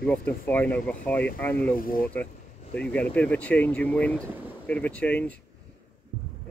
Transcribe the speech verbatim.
You often find over high and low water that you get a bit of a change in wind, a bit of a change.